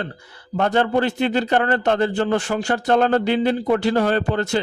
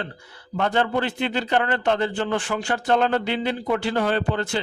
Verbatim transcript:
বাজার পরিস্থিতির কারণে তাদের জন্য সংসার চালানো দিন দিন কঠিন হয়ে পড়েছে।